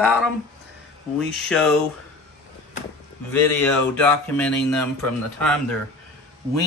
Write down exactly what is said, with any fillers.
about them. We show video documenting them from the time they're weaned.